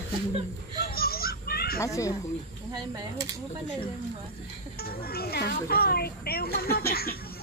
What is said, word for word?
Hả chị? Hai mẹ hút hút bánh đi luôn hả? Nào thôi, đeo bánh nó